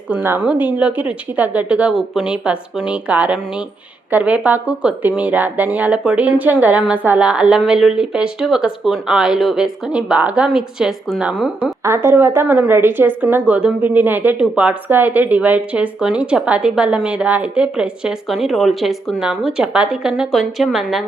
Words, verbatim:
వేసుకుందాము. దీనిలోకి రుచికి తగ్గట్టుగా ఉప్పుని, పసుపుని, కారంని, కరివేపాకు, కొత్తిమీర, ధనియాల పొడి, కొంచెం గరం మసాలా, అల్లం వెల్లుల్లి పేస్ట్, ఒక స్పూన్ ఆయిల్ వేసుకొని బాగా మిక్స్ చేసుకుందాము. ఆ తర్వాత మనం రెడీ చేసుకున్న గోధుమ పిండిని అయితే టూ పార్ట్స్గా అయితే డివైడ్ చేసుకొని చపాతీ బల్ల మీద అయితే ప్రెస్ చేసుకొని రోల్ చేసుకుందాము. చపాతీ కన్నా కొంచెం మందంగా